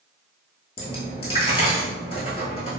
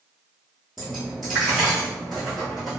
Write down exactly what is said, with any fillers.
(no speech)